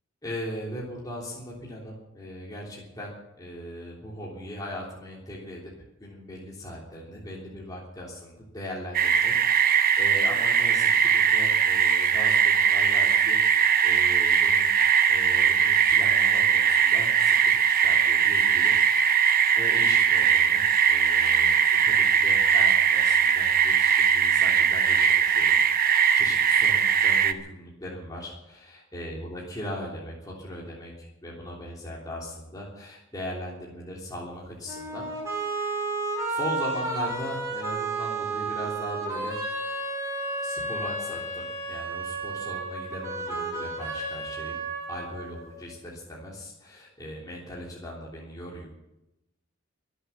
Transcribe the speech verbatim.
Eee, ve burada aslında planım, eee, gerçekten, eee, bu hobiyi hayatıma entegre edip günün belli saatlerinde, belli bir vakti aslında değerlendirmek. Eee, ama ne yazık ki burada, eee, bazı durumlar var ki, eee, benim, eee, bunu planlama konusunda sıkıntı çıkartıyor diyebilirim. Ve iş problemi. Eee, bu tabii ki de hayatımda aslında yetişkin bir insan gibi ben de çalışıyorum. Çeşitli sorumluluklarım ve yükümlülüklerim var. Eee, bu da kira ödemek, fatura ödemek ve buna benzer de aslında değerlendirmeleri sağlamak açısından. Son zamanlarda, eee, bundan dolayı biraz daha böyle sporu aksattım. Yani o spor salonuna gidememe durumuyla karşı karşıyayım. Hâl böyle olunca ister istemez, eee, mental açıdan da beni yoruyor.